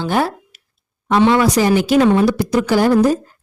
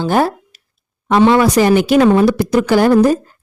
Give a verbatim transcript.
அமாவாசை அன்னைக்கு நம்ம வந்து பித்ருக்களை வந்து